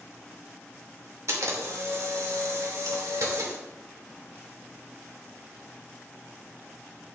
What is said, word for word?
(no speech)